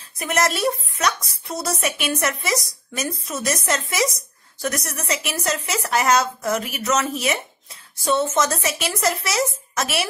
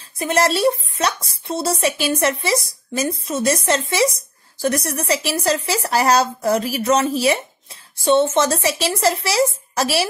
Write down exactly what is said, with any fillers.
Similarly, flux through the second surface means through this surface. So this is the second surface I have uh, redrawn here. So for the second surface, again